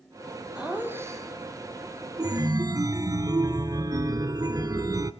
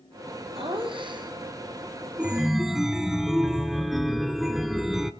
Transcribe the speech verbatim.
(no speech)